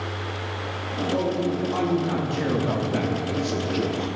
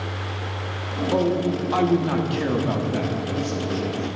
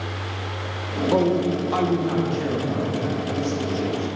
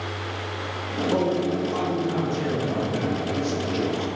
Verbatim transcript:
Well, I would not care about that, I suppose.